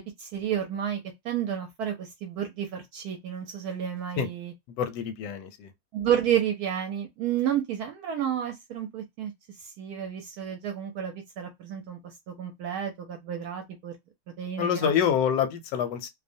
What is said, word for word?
Pizzerie ormai che tendono a fare questi bordi farciti, non so se li hai Sì, mai bordi ripieni, sì. bordi ripieni. Mhmm, non ti sembrano essere un pochettino eccessive, visto che già comunque la pizza rappresenta un pasto completo, carboidrati, por proteine, Non lo so, io grassi? la pizza la cons